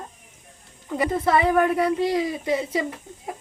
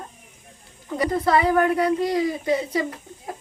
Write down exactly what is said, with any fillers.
గత సాయపడకండి